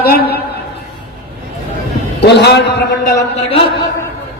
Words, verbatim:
कोल्हार प्रमंडल अंतर्गत